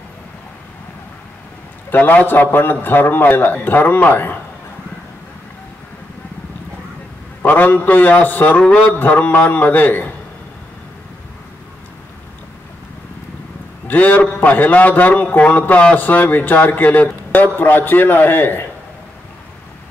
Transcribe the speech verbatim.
त्यालाच आपण धर्म धर्म आहे. परंतु या सर्व धर्मांमध्ये जे पहिला धर्म कोणता असं विचार केले तर प्राचीन आहे.